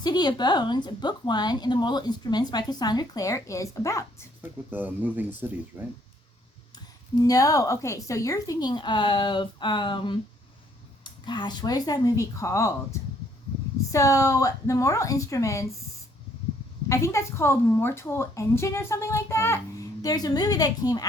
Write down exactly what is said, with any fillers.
City of Bones, Book One in the Mortal Instruments by Cassandra Clare is about. It's like with the moving cities, right? No. Okay, so you're thinking of, um, gosh, what is that movie called? So, the Mortal Instruments, I think that's called Mortal Engine or something like that. Um, There's a movie that came